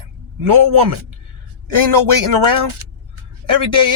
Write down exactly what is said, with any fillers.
nor a woman. There ain't no waiting around. Every day